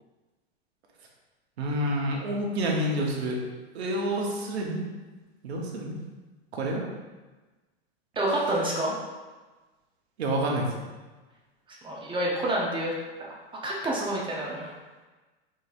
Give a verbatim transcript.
うーん、大きな返事をする。要するに要するにこれは、いや、わかんないですよ。そのいわゆるコナンっていう、分かったらすごいみたいなのに。